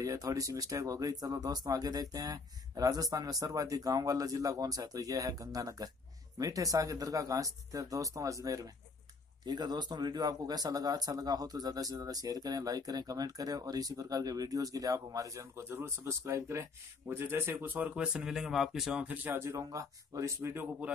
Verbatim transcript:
ये थोड़ी सी मिस्टेक हो गई। चलो दोस्तों आगे देखते हैं, राजस्थान में सर्वाधिक गांव वाला जिला कौन सा है, तो ये है गंगानगर। मीठे शाह की दरगाह कहाँ स्थित है दोस्तों, अजमेर में। ठीक है दोस्तों, वीडियो आपको कैसा लगा, अच्छा लगा हो तो ज्यादा से ज्यादा शेयर करें, लाइक करें, कमेंट करें और इसी प्रकार के वीडियोस के लिए आप हमारे चैनल को जरूर सब्सक्राइब करें। मुझे जैसे कुछ और क्वेश्चन मिलेंगे मैं आपकी सेवा में फिर से हाजिर रहूंगा और इस वीडियो को पूरा